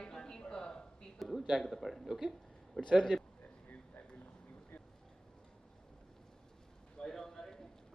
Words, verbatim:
జాగ్రత్త పడండి. Okay, but sir